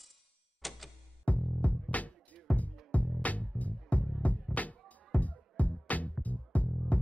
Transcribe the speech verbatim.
(no speech)